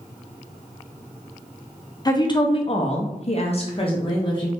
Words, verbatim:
Have you told me all? He asked presently, lifting